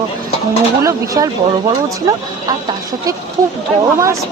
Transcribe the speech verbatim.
মোমোগুলো বিশাল বড় বড় ছিল আর তার সাথে খুব বড় মাছ